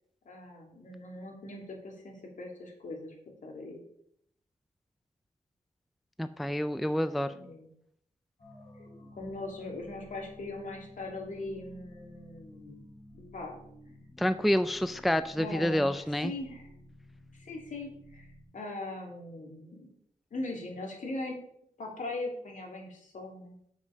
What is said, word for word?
Ah, não não tinha muita paciência para estas coisas, para estar aí. Opá, eu eu adoro. E como nós, os meus pais queriam mais estar ali, hum, pá, Tranquilos, sossegados da vida ah, deles, né? sim, sim, sim. Ah, imagina, eles queriam ir para a praia apanhar banhos de sol, né?